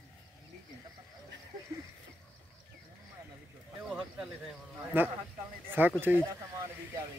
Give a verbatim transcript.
ना साक चाहिए।